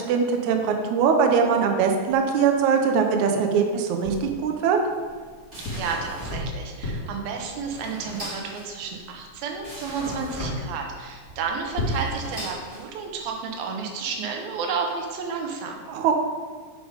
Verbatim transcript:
bestimmte Temperatur, bei der man am besten lackieren sollte, damit das Ergebnis so richtig gut wird? Ja, tatsächlich. Am besten ist eine Temperatur zwischen achtzehn und fünfundzwanzig Grad. Dann verteilt sich der Lack gut und trocknet auch nicht zu schnell oder auch nicht zu langsam. Oh.